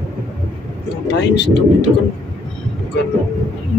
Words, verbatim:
Ngapain stop itu kan bukan